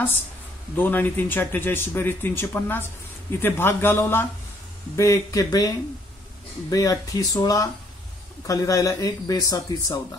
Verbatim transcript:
दोन आणि तीनशे अठ्ठेचाळीस ची बेरीज तीनशे पन्नास. इथे भाग घालवला, बे एक के बे, बे अठ्ठी सोळा, खाली राहिला एक, बे साती चौदा.